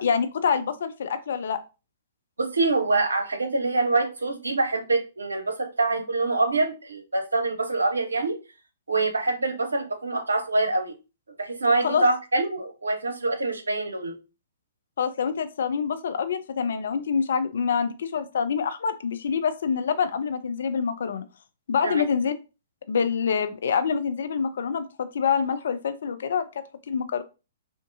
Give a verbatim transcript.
يعني قطع البصل في الأكل والّا لأ؟ بُصّي، هو على الحاجات اللي هي الwhite sauce دي باحب إن البصل بتاعها يكون لونه أبيض، ال باستخدم البصل الأبيض يعني، وباحب البصل باكون مقطّعاه صغير أوي، بحيث إن هو يدّي خلاص. طعم حلو وفي نفس الوقت مش باين لونه. خلاص لو أنتِ هتستخدمي بصل أبيض فتمام، لو أنتِ مش عاج ما عندكيش وهتستخدمي أحمر ابقي شيليه بس من اللبن قبل ما تنزلي بالمكرونة، بعد ما تمام. تنزلي بال قبل ما تنزلي بالمكرونة بتحطي بقى الملح والفلفل وكده، وبعد كده تحطي المكرونة.